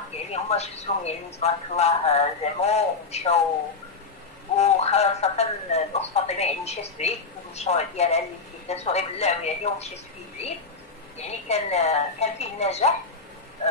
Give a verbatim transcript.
يعني هم شو اسمهم يعني تبارك الله زعما مشاو وخاصة الأخت فاطمة يعني مشات بعيد من المشروع ديالها اللي دازو غير باللعب يعني ومشات فيه بعيد يعني كان كان فيه نجاح